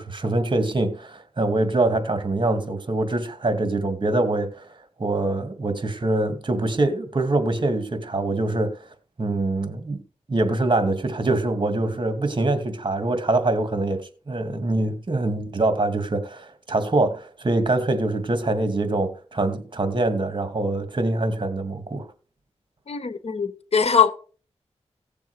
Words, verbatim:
十分确信，呃，我也知道它长什么样子，所以我只采这几种，别的我也我我其实就不屑，不是说不屑于去查，我就是嗯，也不是懒得去查，就是我就是不情愿去查，如果查的话，有可能也呃你嗯你知道吧，就是查错，所以干脆就是只采那几种常常见的，然后确定安全的蘑菇。嗯嗯，对，